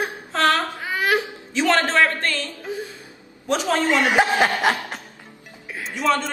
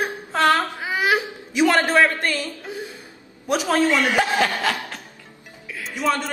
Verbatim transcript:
Huh? You want to do everything? Which one you want to do? You want to do